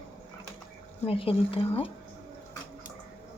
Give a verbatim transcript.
মেখে দিতে হয়।